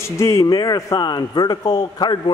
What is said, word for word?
D Marathon vertical cardboard